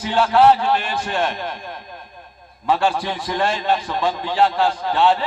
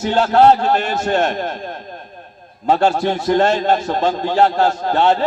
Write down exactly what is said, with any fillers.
सिलसिला का आदेश है, मगर सिलसिला नक्शबंदिया का जारी